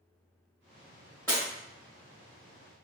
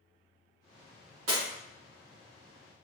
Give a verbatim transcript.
(no speech)